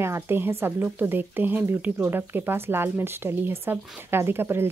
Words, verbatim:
आते हैं सब लोग तो देखते हैं ब्यूटी प्रोडक्ट के पास। लाल मिर्च डली है सब। राधिका पटेल